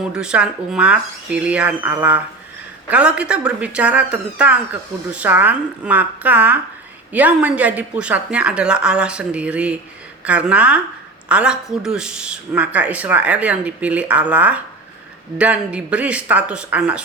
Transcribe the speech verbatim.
Kekudusan umat pilihan Allah. Kalau kita berbicara tentang kekudusan, maka yang menjadi pusatnya adalah Allah sendiri. Karena Allah kudus, maka Israel yang dipilih Allah dan diberi status anak